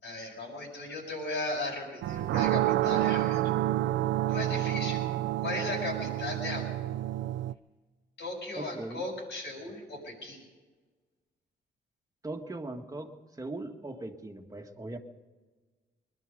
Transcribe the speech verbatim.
A ver, vamos, entonces yo te voy a, a repetir una de capitales, a ver. Un edificio, ¿cuál es la capital de Japón? Tokio, Ok. Bangkok, Seúl o Pekín. Tokio, Bangkok, Seúl o Pekín. Pues obviamente